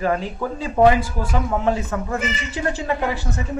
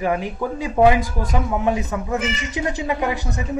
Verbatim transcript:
కానీ కొన్ని పాయింట్స్ కోసం మమ్మల్ని సంప్రదించి చిన్న చిన్న కరెక్షన్స్ అయితే